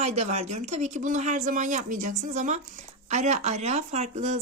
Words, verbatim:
fayda var diyorum. Tabii ki bunu her zaman yapmayacaksınız ama ara ara farklı